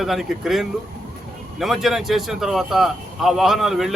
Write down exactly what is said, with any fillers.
దానికి క్రేన్లు నిమజ్జనం చేసిన తర్వాత ఆ వాహనాలు వెళ్ళే